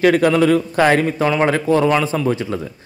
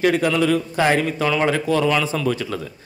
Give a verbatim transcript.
എടുക്കുക എന്നുള്ളൊരു കാര്യം ഇത്തവണ വളരെ കുറവാണ് സംഭവിച്ചിട്ടുള്ളത്.